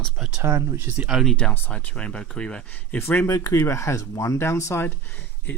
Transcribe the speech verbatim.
per turn, which is the only downside to Rainbow Kuriboh. If Rainbow Kuriboh has one downside, it